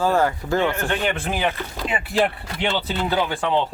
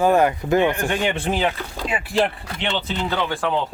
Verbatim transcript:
No tak, było coś. Że nie brzmi jak, jak, jak wielocylindrowy samochód.